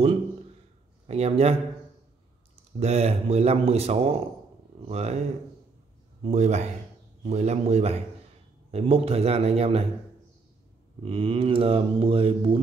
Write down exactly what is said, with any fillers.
bốn anh em nhé. Đề mười lăm mười sáu đấy, mười bảy mười lăm mười bảy đấy, mốc thời gian anh em này ừ, là mười bốn